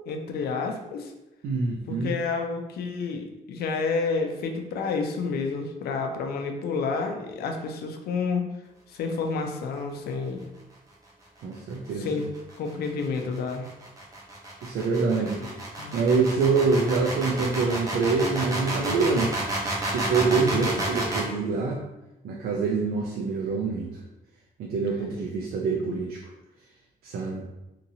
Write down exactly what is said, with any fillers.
entre aspas, porque é Uhum. algo que já é feito para isso mesmo, para para manipular as pessoas com sem formação, sem, Com certeza. sem compreendimento da. Isso é verdade. Mas eu já comentei com empresa, mas não sabia. Se for lá, na casa dele não assim melhorar muito. Entendeu o ponto de vista dele político, sabe?